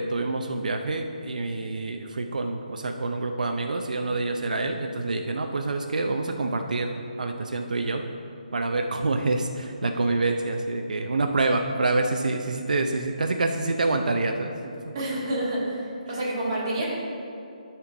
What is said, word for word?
Tuvimos un viaje y fui con, o sea, con un grupo de amigos y uno de ellos era él. Entonces le dije, no, pues ¿sabes qué? Vamos a compartir habitación tú y yo para ver cómo es la convivencia, así de que una prueba, para ver si, si, si, si te, si- si- casi casi si te aguantarías, ¿sabes? O sea, que compartirían.